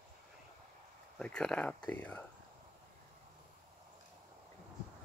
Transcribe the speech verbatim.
they cut out the uh,